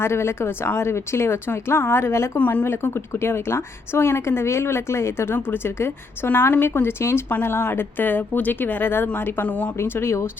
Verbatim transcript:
ஆறு விளக்கு வச்சு ஆறு வெற்றிலை வச்சும் வைக்கலாம், ஆறு விளக்கும் மண் விளக்கும் குட்டி குட்டியாக வைக்கலாம். ஸோ எனக்கு இந்த வேல் விளக்கில் ஏற்றுறதும் பிடிச்சிருக்கு. ஸோ நானுமே கொஞ்சம் சேஞ்ச் பண்ணலாம், அடுத்த பூஜைக்கு வேறு ஏதாவது மாதிரி பண்ணுவோம் அப்படின்னு சொல்லி யோசிச்சு